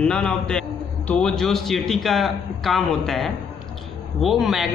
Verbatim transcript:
none of the, तो जो सीटी का काम होता है वो मैग्नेट